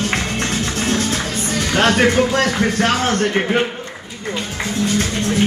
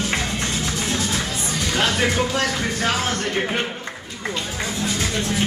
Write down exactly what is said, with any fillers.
Нас купе спеціально за дебют.